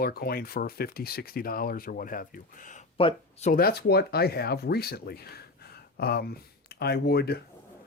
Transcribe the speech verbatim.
coin for fifty, sixty dollars or what have you. But so that's what I have recently. Um, I would